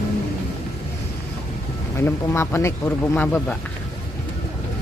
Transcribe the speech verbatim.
Walang pumapanik, puro bumababa.